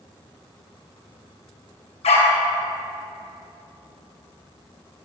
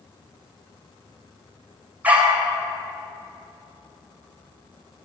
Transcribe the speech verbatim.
(no speech)